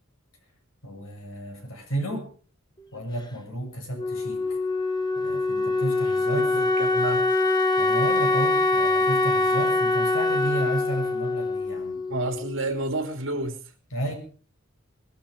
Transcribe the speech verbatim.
وفتحت له وقال لك مبروك كسبت شيك. آه، فانت بتفتح الظرف. كام بقى؟ انا بقول لك اهو، آه، تفتح الظرف. انت مستعجل ليه؟ عايز تعرف المبلغ ليه يا عم؟ ما اصل الموضوع في فلوس. ايوه.